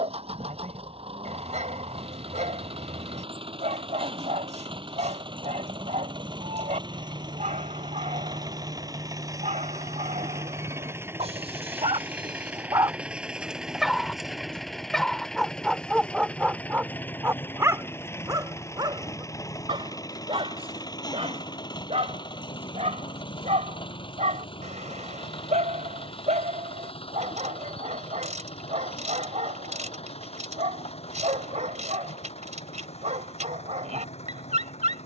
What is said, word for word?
(no speech)